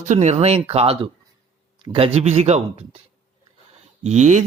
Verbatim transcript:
వస్తు నిర్ణయం కాదు, గజిబిజిగా ఉంటుంది. ఏది